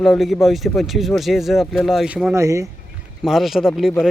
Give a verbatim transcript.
लावले की बावीस ते पंचवीस वर्षाचं आपल्याला आयुष्यमान आहे. महाराष्ट्रात आपली बऱ्याच